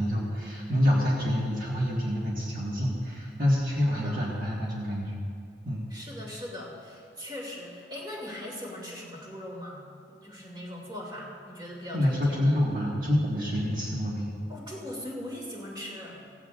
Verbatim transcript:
就你咬在嘴里才会有点那个嚼劲，要是吹完就软烂那种感觉。嗯。是的，是的，确实。哎，那你还喜欢吃什么猪肉吗？就是哪种做法你觉得比较不能说猪推荐？肉吧，猪骨髓你吃过没？哦，猪骨髓我也喜欢吃。